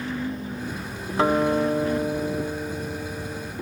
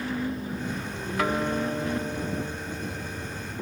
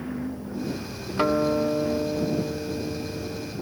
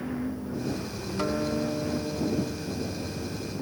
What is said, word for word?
(no speech)